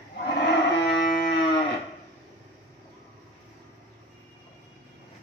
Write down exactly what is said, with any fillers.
(no speech)